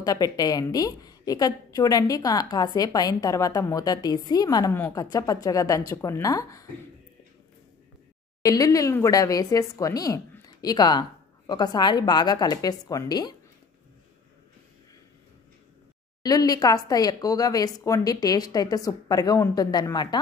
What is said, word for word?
మూత పెట్టేయండి. ఇక చూడండి కాసేపు అయిన తర్వాత మూత తీసి మనము కచ్చపచ్చగా దంచుకున్న వెల్లుల్లిని కూడా వేసేసుకొని ఇక ఒకసారి బాగా కలిపేసుకోండి. వెల్లుల్లి కాస్త ఎక్కువగా వేసుకోండి, టేస్ట్ అయితే సూపర్గా ఉంటుందన్నమాట.